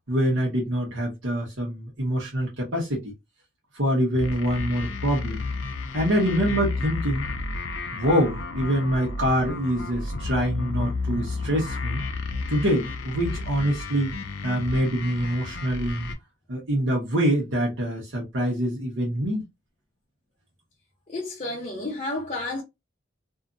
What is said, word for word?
when I did not have the some emotional capacity for even one more problem. And I remember thinking, whoa, even my car is uh, trying not to stress me today, which honestly uh, made me emotional in, uh, in the way that uh, surprises even me. It's funny how cars